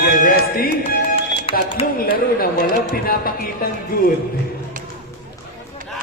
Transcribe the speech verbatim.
Resty, tatlong laro na walang pinapakitang good.